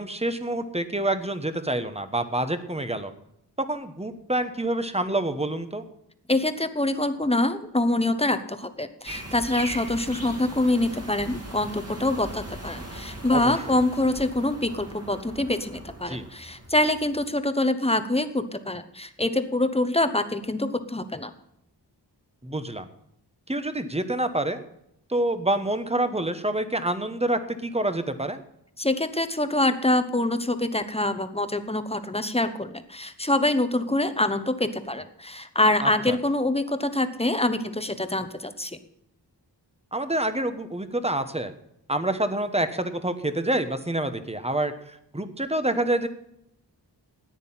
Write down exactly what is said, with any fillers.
শেষ মুহূর্তে কেউ একজন যেতে চাইলো না বা বাজেট কমে গেল, তখন গ্রুপ প্ল্যান কিভাবে সামলাবো বলুন তো? এক্ষেত্রে পরিকল্পনা নমনীয়তা রাখতে হবে। তাছাড়া সদস্য সংখ্যা কমিয়ে নিতে পারেন, গন্তব্যটাও বদলাতে পারেন বা অবশ্যই। কম খরচের কোনো বিকল্প পদ্ধতি বেছে নিতে জি। পারেন। চাইলে কিন্তু ছোট দলে ভাগ হয়ে ঘুরতে পারেন। এতে পুরো ট্যুরটা বাতিল কিন্তু করতে হবে না। বুঝলাম। কেউ যদি যেতে না পারে, তো বা মন খারাপ হলে সবাইকে আনন্দে রাখতে কি করা যেতে পারে? সেক্ষেত্রে ছোট আড্ডা, পুরনো ছবি দেখা বা মজার কোনো ঘটনা শেয়ার করলে সবাই নতুন করে আনন্দ পেতে পারেন। আর আচ্ছা। আগের কোনো অভিজ্ঞতা থাকলে আমি কিন্তু সেটা জানতে চাচ্ছি। আমাদের আগের অভি অভিজ্ঞতা আছে। আমরা সাধারণত একসাথে কোথাও খেতে যাই বা সিনেমা দেখি। আবার গ্রুপ চ্যাটেও দেখা যায় যে